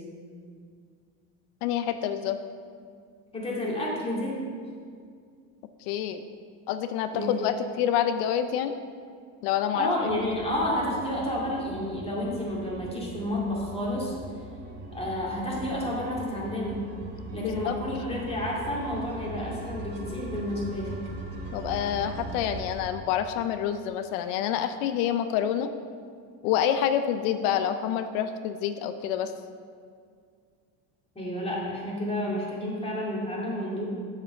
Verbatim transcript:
أنهي حتة بالضبط؟ حتّة الأكل دي. أوكي، قصدِك إنها بتاخد إمم. وقت كتير بعد الجواز يعني؟ لو أنا ما آه، أعرفهاش. يعني آه، هتاخدي وقت عقبال يعني لو أنتِ ما ما لكيش في المطبخ خالص، آآ هتاخدي وقت عقبال ما تتعلمي، لكن لمّا تكوني بالضبط. already عارفة الموضوع هيبقى أسهل بكتير بالنسبة لِك. وأبقى حتى يعني أنا ما باعرفش أعمل رُز مثلًا، يعني أنا آخري هي مكرونة وأي حاجة في الزيت بقى، لو هاحمّر فراخ في الزيت أو كده بس. أيوه، لأ، إحنا كده محتاجين فعلًا نتعلم وندوق.